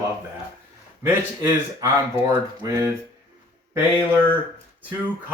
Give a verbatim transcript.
Love that. Mitch is on board with Baylor to